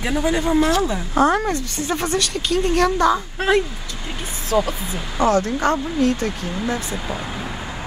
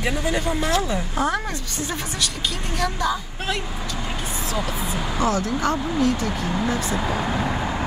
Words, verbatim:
Eu não vou levar mala. Ah, mas precisa fazer check-in, tem que andar. Ai, que preguiçosa. Ó, tem carro bonito aqui, não deve ser pobre.